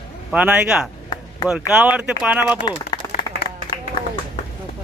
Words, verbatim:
पान आहे का? बरं, का वाटते पाना बापू?